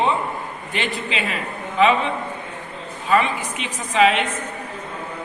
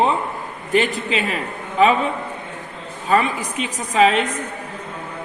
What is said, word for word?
दे चुके हैं। अब हम इसकी एक्सरसाइज